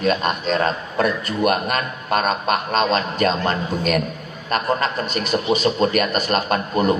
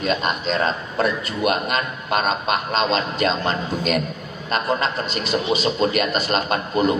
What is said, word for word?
ya akhirat perjuangan para pahlawan zaman bengen takonaken sing sepuh-sepuh di atas delapan puluh